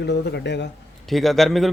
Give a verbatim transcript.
Kilo ਦੁੱਧ ਕੱਢਿਆਗਾ। ਠੀਕ ਆ। ਗਰਮੀ